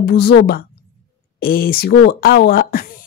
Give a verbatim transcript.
buzoba. E siko awa